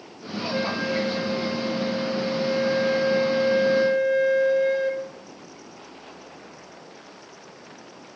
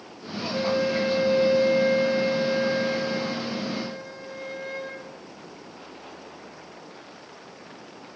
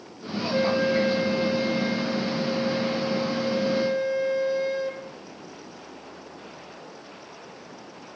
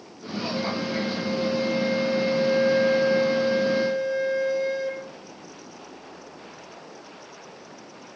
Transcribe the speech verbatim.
(no speech)